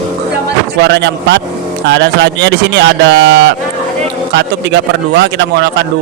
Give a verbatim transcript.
warnanya empat. Nah, dan selanjutnya di sini ada katup tiga per dua, kita menggunakan dua